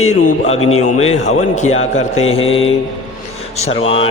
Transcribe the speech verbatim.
रूप अग्नियों में हवन किया करते हैं। सर्वाण